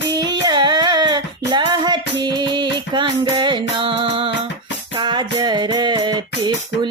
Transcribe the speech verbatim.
पिय लहठी कंगना काजर टिकुली